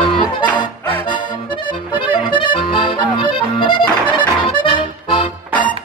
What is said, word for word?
(no speech)